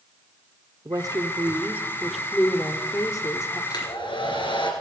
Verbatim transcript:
The Western breeze, which flew in our faces,